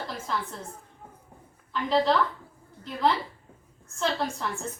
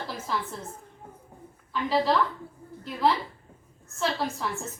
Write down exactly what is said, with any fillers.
circumstances. Under the given circumstances.